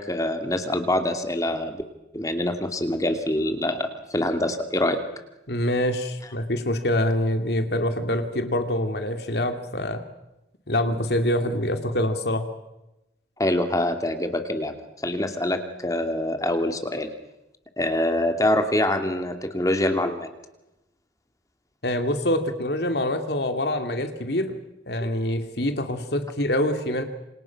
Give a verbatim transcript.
آه، نسأل بعض أسئلة بما إننا في نفس المجال في ال- في الهندسة، إيه رأيك؟ ماشي، مفيش مشكلة. يعني دي بقى الواحد بقاله كتير برضه ما لعبش لعب، فاللعبة البسيطة دي الواحد بيفتقدها الصراحة. حلو، هتعجبك اللعبة. خليني أسألك آه، أول سؤال. آه، تعرف إيه عن تكنولوجيا المعلومات؟ آه، بصوا، تكنولوجيا المعلومات هو عبارة عن مجال كبير، يعني فيه تخصصات كتير قوي في منها.